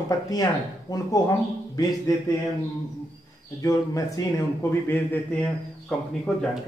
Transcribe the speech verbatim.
पत्तियां हैं उनको हम बेच देते हैं, जो मशीन है उनको भी बेच देते हैं, कंपनी को जानकारी